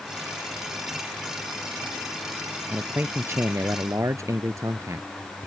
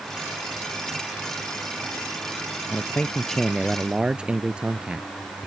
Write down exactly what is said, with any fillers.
On a quaint container lay a large angry tomcat.